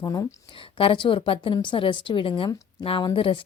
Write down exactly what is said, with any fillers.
போகணும். கரைச்சி ஒரு பத்து நிமிஷம் ரெஸ்ட் விடுங்க. நான் வந்து ரெஸ்ட்